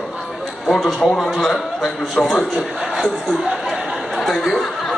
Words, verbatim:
We'll just hold on to that. Thank you so much. Thank you.